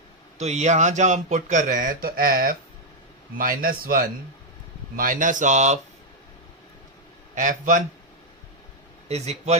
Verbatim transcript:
तो यहाँ जब हम पुट कर रहे हैं तो F minus one minus of F one is equal